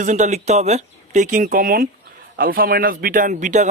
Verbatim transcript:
রিজনটা লিখতে হবে taking common alpha minus beta and beta